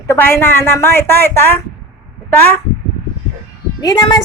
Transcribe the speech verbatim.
Ito ba hinahanap mo? Ito, ito. Ito. Di naman